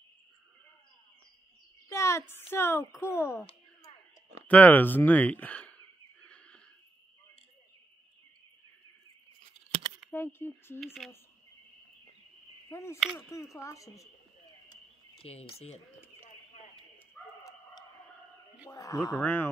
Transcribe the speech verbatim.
That's so cool. That is neat. Thank you, Jesus. Let me see it through your glasses. Can't even see it. Wow. Look around.